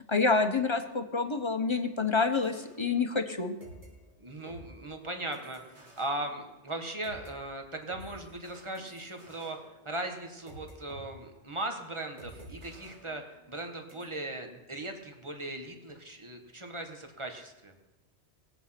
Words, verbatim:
А я один раз попробовала, мне не понравилось и не хочу. Ну, ну понятно. А вообще, э, тогда, может быть, расскажешь еще про разницу вот э, масс-брендов и каких-то брендов более редких, более элитных. В ч- в чем разница в качестве?